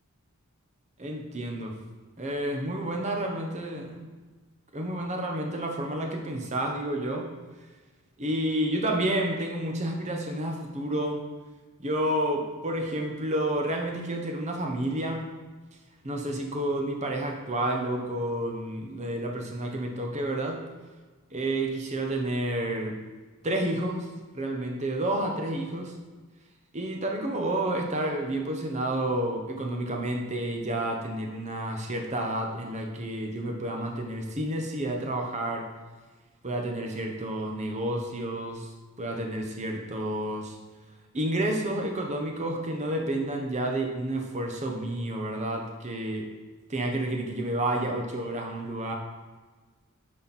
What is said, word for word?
Entiendo. Eh, es muy buena realmente, es muy buena realmente la forma en la que pensás, digo yo. Y yo también tengo muchas aspiraciones a futuro. Yo, por ejemplo, realmente quiero tener una familia. No sé si con mi pareja actual o con eh, la persona que me toque, ¿verdad? Eh, quisiera tener tres hijos, realmente dos a tres hijos. Y también como vos, estar bien posicionado económicamente, ya tener una cierta edad en la que yo me pueda mantener sin necesidad de trabajar, pueda tener ciertos negocios, pueda tener ciertos ingresos económicos que no dependan ya de un esfuerzo mío, ¿verdad? Que tenga que requerir que yo me vaya ocho horas a un lugar.